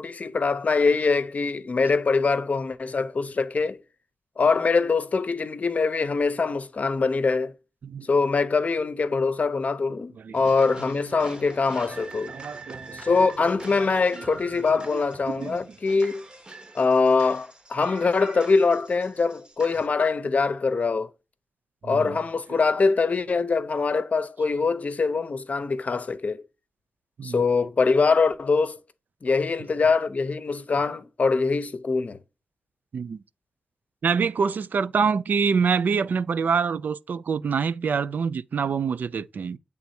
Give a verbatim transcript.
छोटी सी प्रार्थना यही है कि मेरे परिवार को हमेशा खुश रखे और मेरे दोस्तों की जिंदगी में भी हमेशा मुस्कान बनी रहे। सो मैं कभी उनके भरोसा को ना तोड़ूं और हमेशा उनके काम आ सकूं। सो अंत में मैं एक छोटी सी बात बोलना चाहूँगा कि आ, हम घर तभी लौटते हैं जब कोई हमारा इंतजार कर रहा हो, और हम मुस्कुराते तभी हैं जब हमारे पास कोई हो जिसे वो मुस्कान दिखा सके। सो परिवार और दोस्त, यही इंतजार, यही मुस्कान और यही सुकून है। मैं भी कोशिश करता हूँ कि मैं भी अपने परिवार और दोस्तों को उतना ही प्यार दूं जितना वो मुझे देते हैं।